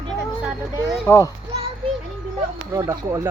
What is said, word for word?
Oh. Pero dako ala.